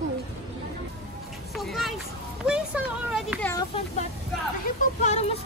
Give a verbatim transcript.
So guys, we saw already the elephant, but the hippopotamus